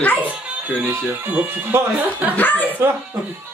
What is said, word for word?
König hier.